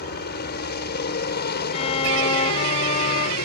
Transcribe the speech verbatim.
(no speech)